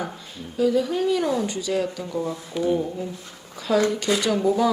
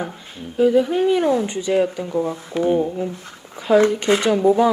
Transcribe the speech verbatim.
음. 그래도 흥미로운 주제였던 것 같고 음. 결, 결정 모방